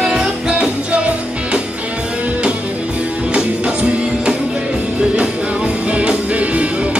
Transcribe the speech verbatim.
She's my sweet little baby, now I'm